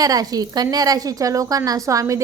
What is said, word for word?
राशी कन्या राशीच्या लोकांना स्वामी